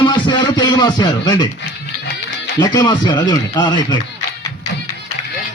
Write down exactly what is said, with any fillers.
Master గారు Telugu master గారు రండి. లెక్కల మాస్టర్ గారు అది రైట్ రైట్